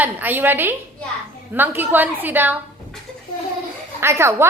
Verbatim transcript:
Are you ready? Yeah. Monkey Kwan, sit down. I count one.